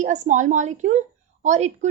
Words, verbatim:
a small molecule or it could